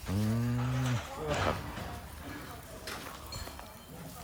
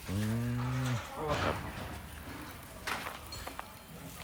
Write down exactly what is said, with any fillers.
อืมครับ